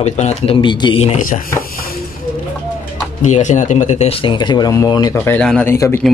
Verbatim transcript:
Kapit pa natin itong B G E na isa. Hindi kasi natin matitesting kasi walang monitor. Kailangan natin ikabit yung